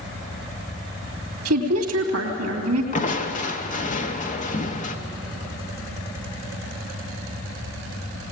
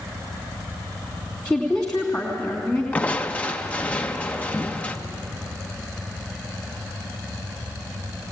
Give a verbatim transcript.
If you've finished your part of the argument,